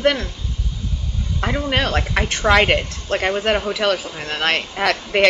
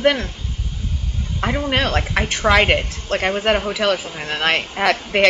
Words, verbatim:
then I don't know, like I tried it, like I was at a hotel or something and I had they